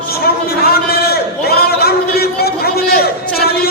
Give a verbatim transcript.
সংবিধানে প্রথমে চালিয়ে